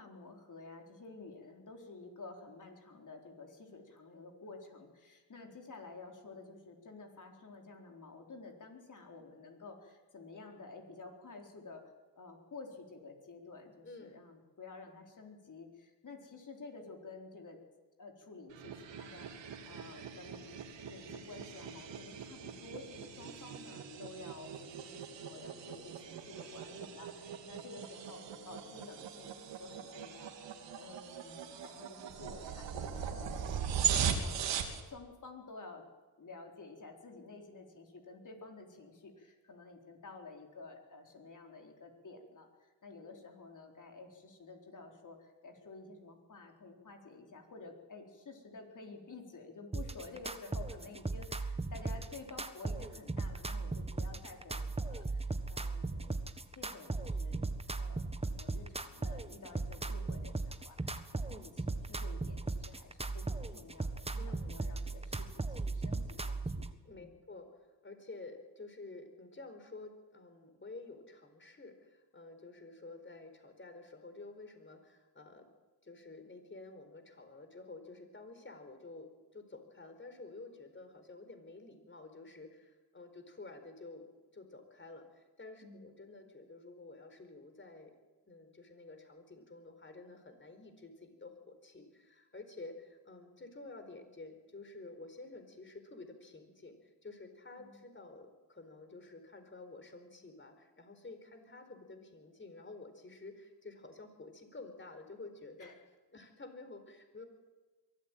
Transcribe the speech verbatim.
磨合呀，这些语言都是一个很漫长的这个细水长流的过程。那接下来要说的就是真的发生了这样的矛盾的当下，我们能够怎么样的哎比较快速的呃过去这个阶段，就是让、嗯、不要让它升级。那其实这个就跟这个呃处理一些其他的呃跟人际关系啊矛盾差不多，就是双方呢都要做要做一些情绪的管理啊。那这个时候呃技能性也很重要，双方都要了解一下自己内心的情绪跟对方的情绪可能已经到了一个呃什么样的一个点了。那有的时候呢该哎适时的知道说该说一些什么话可以化解一下，或者哎适时的可以闭嘴就不说，这个时候可能已经大家对方火已经很大了，那我就不要再跟他说了。这种就是呃日常的遇到一些误会的时候啊，处理情绪这一点其实还是非常重要的，千万不要让这个事情去升级下去。没错，而且就是你这样说，嗯，我也有尝试，呃，就是说在吵架的时候，这又为什么呃，就是那天我们吵完了之后，就是当下我就就走开了，但是我又觉得好像有点没礼貌，就是嗯，就突然的就就走开了。但是我真的觉得，如果我要是留在嗯，就是那个场景中的话，真的很难抑制自己的火气。而且，嗯，最重要的一点就是我先生其实特别的平静，就是他知道可能就是看出来我生气吧，然后所以看他特别的平静，然后我其实就是好像火气更大了，就会觉得他没有没有